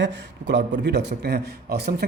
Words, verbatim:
तो क्लाउड पर भी रख सकते हैं। सैमसंग